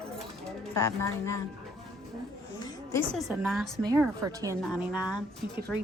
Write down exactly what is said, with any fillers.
five ninety-nine. This is a nice mirror for ten ninety-nine. You could read